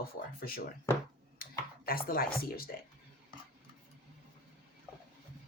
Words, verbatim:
for, for sure. That's the Light Seers deck.